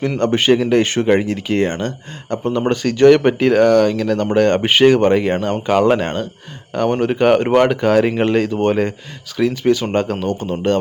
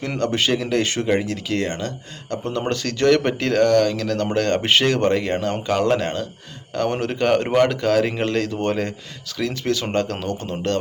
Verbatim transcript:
Queen അഭിഷേകിൻ്റെ issue കഴിഞ്ഞിരിക്കുകയാണ്. അപ്പം നമ്മുടെ സിജോയെ പറ്റി ഇങ്ങനെ നമ്മുടെ അഭിഷേക് പറയുകയാണ്, അവൻ കള്ളനാണ്, അവൻ ഒരു ഒരുപാട് കാര്യങ്ങളിൽ ഇതുപോലെ സ്ക്രീൻ സ്പേസ് ഉണ്ടാക്കാൻ നോക്കുന്നുണ്ട്.